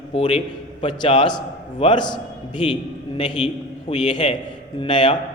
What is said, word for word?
पूरे पचास वर्ष भी नहीं हुए हैं। नया